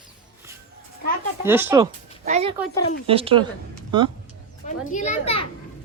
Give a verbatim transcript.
ಎಷ್ಟು ಎಷ್ಟು ಹಾಂ